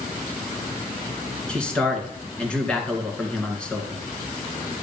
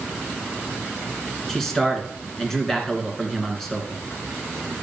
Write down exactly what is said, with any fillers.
She started and drew back a little from him on the sofa.